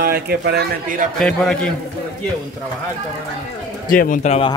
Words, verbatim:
Es que para mentira. ¿Qué hay por aquí? Llevo un trabajar, cabrón. Llevo un trabajar.